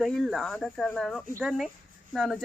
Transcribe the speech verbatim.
ಇಲ್ಲ. ಆದ ಕಾರಣ ಇದನ್ನೇ ನಾನು